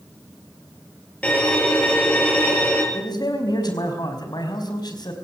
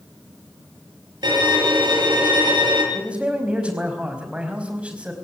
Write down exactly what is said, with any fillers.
It is very near to my heart that my household should set